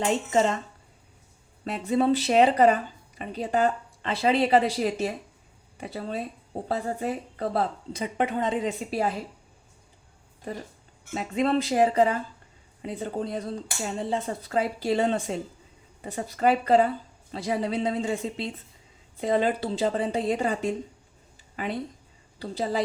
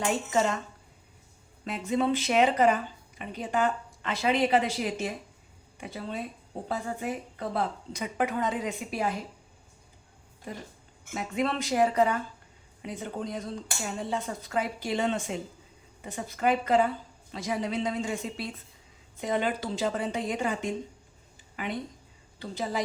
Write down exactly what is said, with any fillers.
Like करा, maximum share करा, कारण की आता आषाढी एकादशी येते आहे, त्याच्यामुळे उपासाचे कबाब झटपट होणारी रेसिपी आहे. तर मॅक्झिमम शेअर करा आणि जर कोणी अजून चॅनलला सबस्क्राईब केलं नसेल तर सबस्क्राईब करा. माझ्या नवीन नवीन रेसिपीजचे अलर्ट तुमच्यापर्यंत येत राहतील आणि तुमच्या लाईक